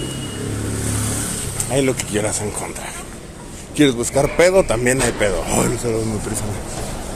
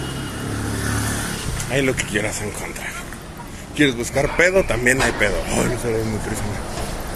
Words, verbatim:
Hay lo que quieras encontrar. ¿Quieres buscar pedo? También hay pedo. Ay, no se ve muy triste.